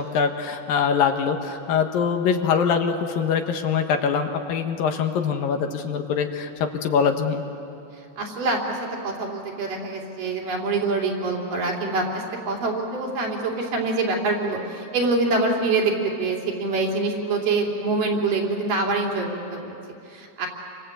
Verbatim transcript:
চমৎকার আ লাগলো। আ তো বেশ ভালো লাগলো। খুব সুন্দর একটা সময় কাটালাম। আপনাকে কিন্তু অসংখ্য ধন্যবাদ এত সুন্দর করে সবকিছু বলার জন্য। আসলে আপনার সাথে কথা বলতে গিয়েও দেখা গেছে যে এই যে মেমোরি গুলো রিকল করা কিংবা আপনার সাথে কথা বলতে, বলতে আমি চোখের সামনে যে ব্যাপারগুলো এগুলো কিন্তু আবার ফিরে দেখতে পেয়েছি কিংবা এই জিনিসগুলো যে মোমেন্ট গুলো এগুলো কিন্তু আবার এনজয় করতে পেরেছি। আ